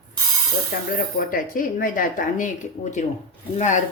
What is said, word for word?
ஒரு டம்ளரை போட்டாச்சு. இனிமேல் இதை தண்ணி ஊற்றிடுவோம். இனிமேல் அது